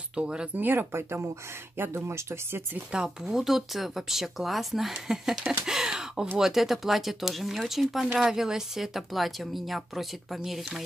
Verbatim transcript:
шестого размера, поэтому я думаю, что все цвета будут. Вообще классно. Вот, это платье тоже мне очень понравилось. Это платье у меня просит померить мои